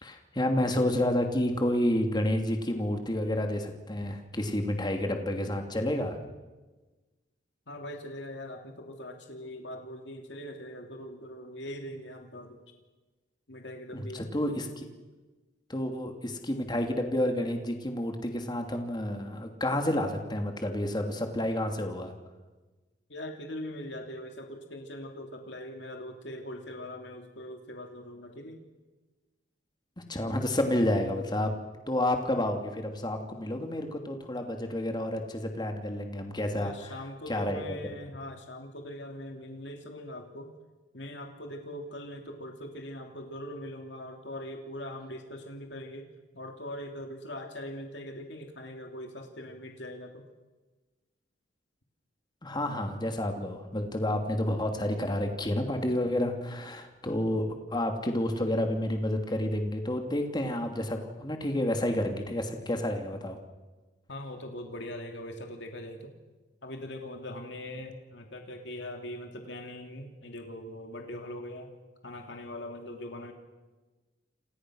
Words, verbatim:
यार मैं सोच रहा था कि कोई गणेश जी की मूर्ति वगैरह दे सकते हैं किसी मिठाई के डब्बे के साथ, चलेगा? हाँ भाई चलेगा यार, आपने तो बहुत अच्छी बात बोल दी। चलेगा चलेगा, जरूर जरूर यही देंगे हम तो। मिठाई की डब्बी। अच्छा, तो इसकी तो इसकी मिठाई की डब्बे और गणेश जी की मूर्ति के साथ हम अ, कहाँ से ला सकते हैं? मतलब ये सब सप्लाई कहाँ से होगा? यार किधर भी मिल जाते हैं, वैसा कुछ टेंशन मत लो। सप्लाई मेरा दोस्त है होलसेल वाला, मैं उसको उससे बात कर लूंगा, ठीक है। अच्छा, मतलब सब मिल जाएगा। मतलब आप तो आप कब आओगे फिर? अब शाम को मिलोगे मेरे को तो थोड़ा बजट वगैरह और अच्छे से प्लान कर लेंगे हम, कैसा यार शाम को क्या तो रहेगा फिर। मैं, हाँ शाम को तो यार मैं मिल नहीं सकूंगा आपको। मैं आपको देखो कल नहीं तो परसों के दिन आपको जरूर मिलूंगा, और तो और ये पूरा हम डिस्कशन भी करेंगे। और तो और एक दूसरा आचार्य मिलता है कि देखेंगे खाने का, कोई सस्ते में मिल जाएगा तो। हाँ हाँ, जैसा आप लोग, मतलब आपने तो बहुत सारी करा रखी है ना पार्टीज वगैरह, तो आपके दोस्त वगैरह भी मेरी मदद कर ही देंगे। तो देखते हैं, आप जैसा कहो ना, ठीक है वैसा ही करेंगे। ठीक है, कैसा कैसा रहेगा बताओ? हाँ वो तो बहुत बढ़िया रहेगा वैसा तो, देखा जाए तो। अभी तो देखो मतलब हमने क्या क्या किया अभी, मतलब प्लानिंग। देखो वो बर्थडे हॉल हो गया, खाना खाने वाला मतलब जो बना